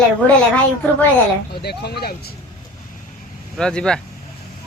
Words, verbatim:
बुड़े भाई ऊपर पड़े जाले देखो मु जाउछी र जीवा।